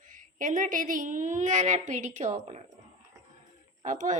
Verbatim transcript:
എന്നിട്ട് ഇത് ഇങ്ങനെ പിടിക്കും ഓപ്പൺ ആകും. അപ്പോൾ